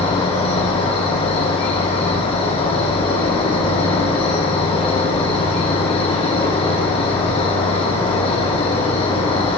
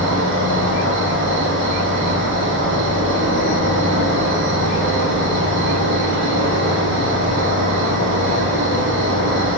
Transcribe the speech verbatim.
(no speech)